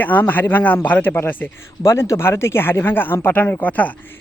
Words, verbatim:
আম হাড়িভাঙা আম ভারতে পাঠাচ্ছে। বলেন তো ভারতে কি হাড়িভাঙা আম পাঠানোর কথা?